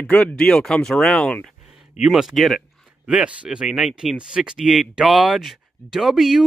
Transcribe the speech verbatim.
a good deal comes around, you must get it. This is a nineteen sixty-eight Dodge W